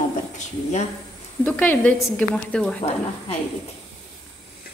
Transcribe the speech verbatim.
برك شويه دوكا يبدا يتسقم وحده وحده. فوالا هاي لك